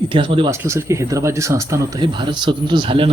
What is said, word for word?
इतिहासामध्ये वाचलं असेल की हैदराबाद जे संस्थान होतं हे भारत स्वतंत्र झाल्यानंतर